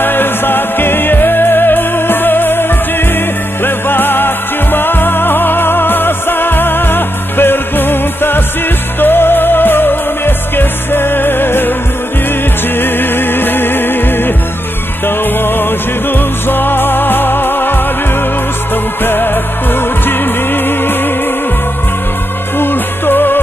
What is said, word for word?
a quem eu mande levar-te uma rosa, pergunta se estou me esquecendo de ti. Tão longe dos olhos, tão perto de mim.